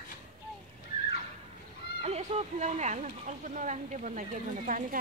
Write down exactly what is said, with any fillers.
अनि यसो फिलाउने हाल्न अर्को नराख्ने भन्दा के भन्दा पानी